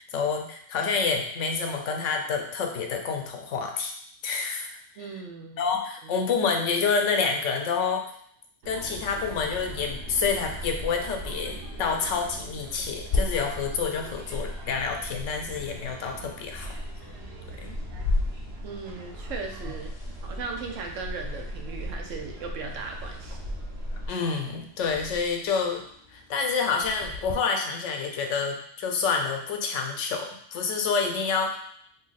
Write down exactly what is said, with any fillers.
走，好像也没什么跟他的特别的共同话题。嗯，我们部门也就是那两个人，之后跟其他部门就也，所以他也不会特别到超级密切，就是有合作就合作聊聊天，但是也没有到特别好。对，嗯，确实，好像听起来跟人的频率还是有比较大的关系。嗯，对，所以就，但是好像我后来想想也觉得就算了，不强求，不是说一定要